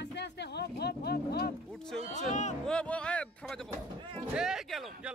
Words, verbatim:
আস্তে আস্তে hope hope hope hope উঠছে উঠছে ও ও থামা দেখো এ গেল গেল